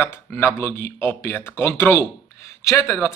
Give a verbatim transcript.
nad lodí opět kontrolu. Č T dvacet